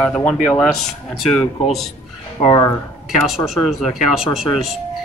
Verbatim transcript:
Uh, the one B L S and two goals or Chaos Sorcerers. The Chaos Sorcerers